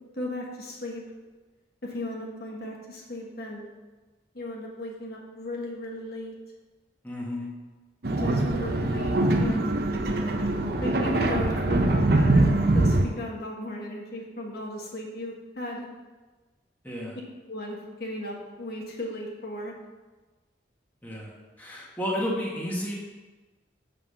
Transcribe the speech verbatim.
go back to sleep. If you end up going back to sleep, then you end up waking up really, really late. Mm-hmm. Desperately. But even though because you got a lot more energy from all the sleep you had, yeah. you end up getting up way too late for work. Yeah. Well, it'll be easy